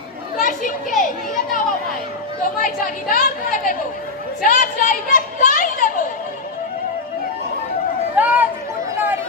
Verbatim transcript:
শিখকে দিয়ে দাও আমায়, তোমায় জাগিদার করে দেব, যা চাইবে তাই দেব। রাজপুত নারী